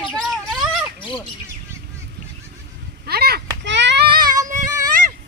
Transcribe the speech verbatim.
હાડા